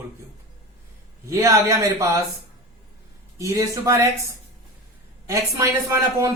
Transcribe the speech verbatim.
Cube. ये आ गया मेरे पास e raise to power x, x minus one upon